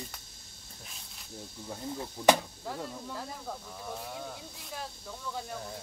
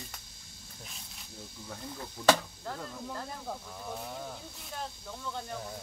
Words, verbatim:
그거 한 거 보다. 나는 먹는 거 보지. 인진각 넘어가면.